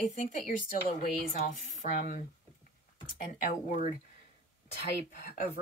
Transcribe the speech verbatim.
I think that you're still a ways off from an outward type of